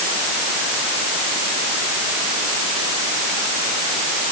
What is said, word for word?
(no speech)